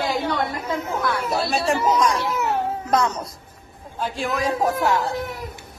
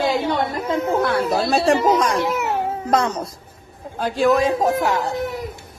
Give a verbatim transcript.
Ey, no, él me está empujando, él me está empujando. Vamos, aquí voy esposada.